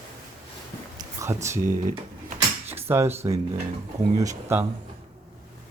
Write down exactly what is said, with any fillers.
같이 식사할 수 있는 공유 식당.